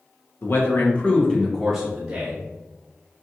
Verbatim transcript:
The weather improved in the course of the day.